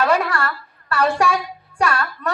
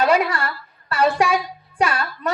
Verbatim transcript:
रावण हा पावसाचा